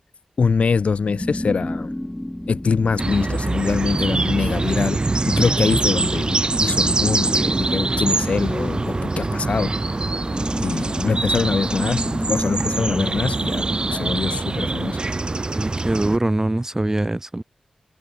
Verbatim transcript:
Un mes, dos meses era el clip más visto, así, mundialmente era mega viral. Y creo que ahí fue donde hizo el boom, que dijeron quién es él o qué ha pasado. Y lo empezaron a ver más, o sea, lo empezaron a ver más y ya se volvió súper famoso. Oye, qué duro, no, no sabía eso.